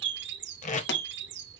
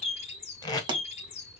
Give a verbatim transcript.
(no speech)